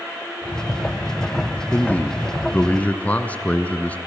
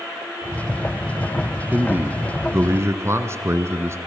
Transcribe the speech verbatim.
Indeed, the leisure class plays a